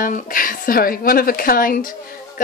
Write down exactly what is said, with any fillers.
Um, sorry, one of a kind